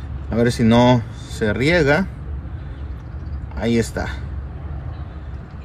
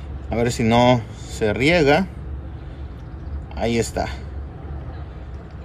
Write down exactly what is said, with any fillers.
A ver si no se riega. Ahí está.